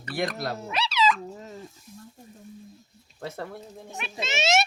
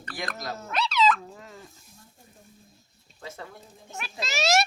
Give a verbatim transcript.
biar lah. Pas sama juga nih.